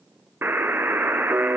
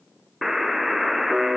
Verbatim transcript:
(no speech)